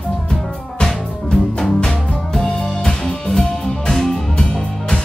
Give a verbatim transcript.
(no speech)